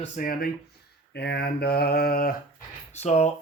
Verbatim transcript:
sanding. And uh, so